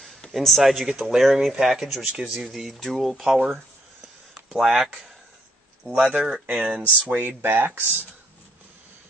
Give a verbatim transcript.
Inside you get the Laramie package, which gives you the dual power black leather and suede backs.